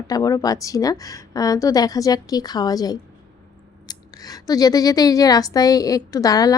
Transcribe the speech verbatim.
আবারও পাচ্ছি না। তো দেখা যাক কি খাওয়া যায়। তো যেতে যেতে এই যে রাস্তায় একটু দাঁড়ালাম,